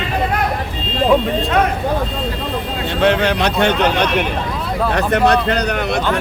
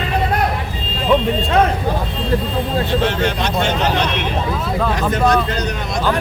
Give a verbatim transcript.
home minister মাঝখানে